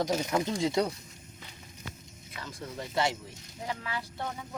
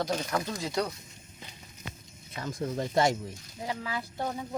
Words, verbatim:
তোকে শামসুল যেত শামসুল ভাই তাই বই মাছ তো অনেক